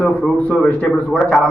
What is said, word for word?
fruits vegetables కూడా చాలా